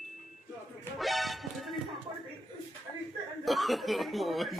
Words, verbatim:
Oh,